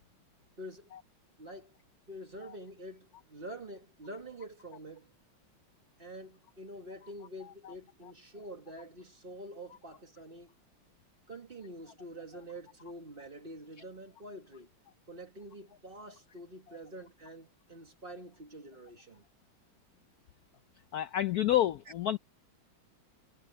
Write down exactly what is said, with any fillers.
Pres- like preserving it, learning learning it from it, and innovating with it ensure that the soul of Pakistani continues to resonate through melodies, rhythm, and poetry, connecting the past to the present and inspiring future generation. Uh, and you know, one